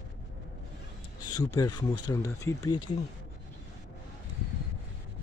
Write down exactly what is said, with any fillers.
Super frumos trandafiri, prieteni!